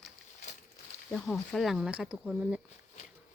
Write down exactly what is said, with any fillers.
จะห่อฝรั่งนะคะทุกคนวันนี้